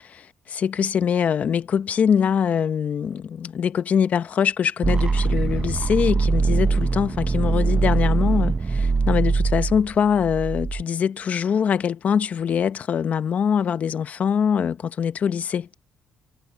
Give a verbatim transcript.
C'est que c'est mes, heu, mes copines là, hem, des copines hyper proches que je connais depuis le le lycée et qui me disaient tout le temps, enfin qui m'ont redit dernièrement, heu: «Non mais de toute façon toi, heu, tu disais toujours à quel point tu voulais être, heu, maman, avoir des enfants, heu, quand on était au lycée».